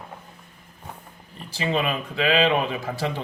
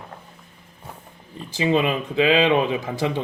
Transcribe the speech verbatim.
이 친구는 그대로 반찬통